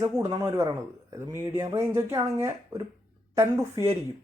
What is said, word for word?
കൂടുന്നതാണ് അവർ പറയണത്. അത് മീഡിയം റേഞ്ചൊക്കെ ആണെങ്കിൽ ഒരു ടെൻ റുപ്പി ആയിരിക്കും.